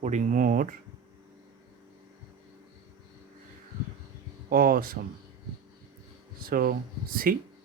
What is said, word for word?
putting more. Awesome. So see,